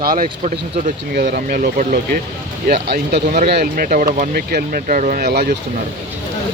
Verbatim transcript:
చాలా ఎక్స్పెక్టేషన్స్ తోటి వచ్చింది కదా రమ్య లోపలిలోకి, ఇంత తొందరగా ఎలిమినేట్ అవ్వడం, వన్ వీక్ ఎలిమినేట్ అవ్వడం ఎలా చూస్తున్నారు?